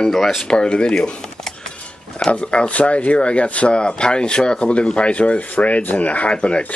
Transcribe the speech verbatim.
in the last part of the video. Out, outside here I got uh, potting soil, a couple different potting soils, Fred's and the Hyponex.